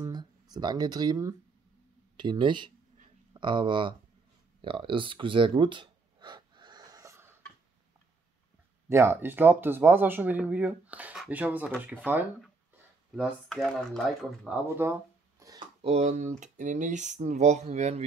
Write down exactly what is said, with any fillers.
sind angetrieben, die nicht, aber ja, ist sehr gut. Ja, ich glaube, das war es auch schon mit dem Video. Ich hoffe, es hat euch gefallen. Lasst gerne ein Like und ein Abo da. Und in den nächsten Wochen werden wir